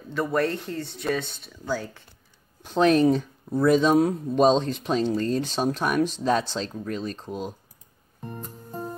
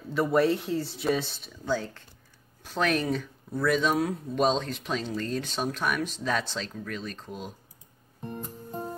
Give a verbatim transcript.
the way he's just, like, playing rhythm while he's playing lead sometimes, that's, like, really cool.